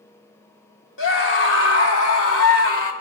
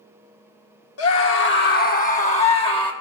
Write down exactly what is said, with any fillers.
(no speech)